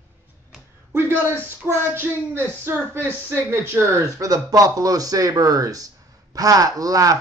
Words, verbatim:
We've got a Scratching the Surface Signatures for the Buffalo Sabres. Pat Lafleur.